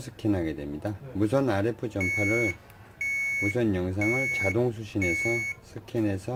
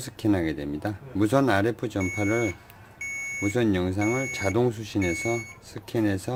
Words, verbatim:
스캔하게 됩니다. 무선 알에프 전파를 무선 영상을 자동 수신해서 스캔해서